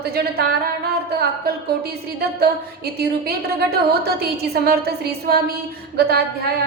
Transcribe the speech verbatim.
जन तारणार्थ अक्कलकोटी श्री दत्त इति रूपे प्रगट होत तेची समर्थ श्री स्वामी गताध्याय